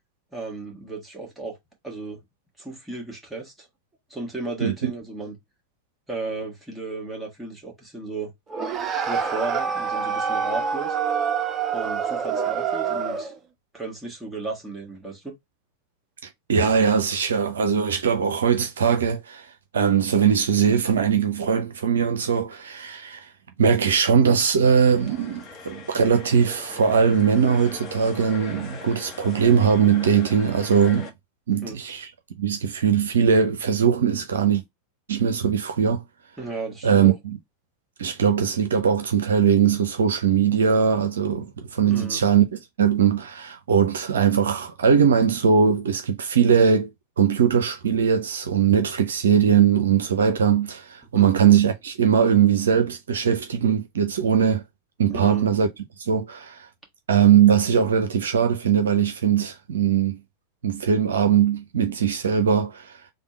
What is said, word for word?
ähm, wird sich oft auch, also zu viel gestresst zum Thema Mhm. Dating. Also man, äh, viele Männer fühlen sich auch ein bisschen so überfordert und sind so ein bisschen ratlos und zu verzweifelt und können es nicht so gelassen nehmen, weißt du? Ja, ja, sicher. Also ich glaube auch heutzutage, ähm, so wenn ich so sehe von einigen Freunden von mir und so, merke ich schon, dass äh, relativ vor allem Männer heutzutage ein gutes Problem haben mit Dating. Also und Hm. ich habe das Gefühl, viele versuchen es gar nicht, nicht mehr so wie früher. Ja, das stimmt auch. Ähm, Ich glaube, das liegt aber auch zum Teil wegen so Social Media, also von den Hm. sozialen Netzwerken und einfach allgemein so, es gibt viele Computerspiele jetzt und Netflix-Serien und so weiter. Und man kann sich eigentlich immer irgendwie selbst beschäftigen, jetzt ohne einen Hm. Partner, sagt ich mal so. Ähm, was ich auch relativ schade finde, weil ich finde, ein, ein Filmabend mit sich selber